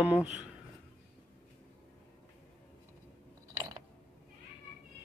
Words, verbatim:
Vamos.